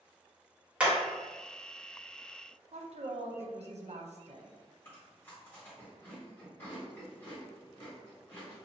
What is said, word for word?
After all, it was his last day.